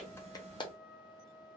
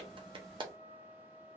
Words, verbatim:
(no speech)